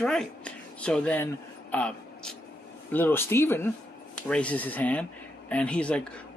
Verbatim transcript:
right. So then uh, little Steven raises his hand, and he's like,